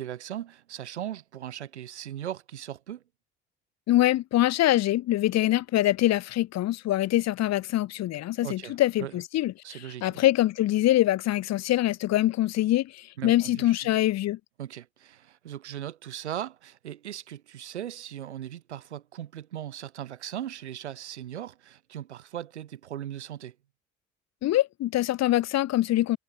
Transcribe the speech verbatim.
Les vaccins, ça change pour un chat qui est senior qui sort peu? Ouais, pour un chat âgé, le vétérinaire peut adapter la fréquence ou arrêter certains vaccins optionnels, hein, ça, c'est OK, tout à fait ouais, possible. c'est logique. Après, comme je te le disais, les vaccins essentiels restent quand même conseillés, Même même pour un si vieux ton chien. chat est vieux. OK. Donc je note tout ça et est-ce que tu sais si on évite parfois complètement certains vaccins chez les chats seniors qui ont parfois peut-être des problèmes de santé? Oui, tu as certains vaccins comme celui contre